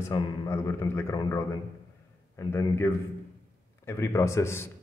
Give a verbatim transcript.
some algorithms like round robin, and then give every process